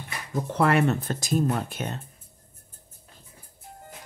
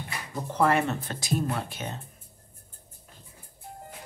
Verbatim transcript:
requirement for teamwork here.